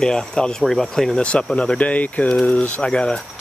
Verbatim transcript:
Yeah, I'll just worry about cleaning this up another day because I gotta